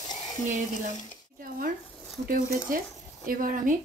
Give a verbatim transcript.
নেড়ে দিলাম। এটা আমার ফুটে উঠেছে, এবার আমি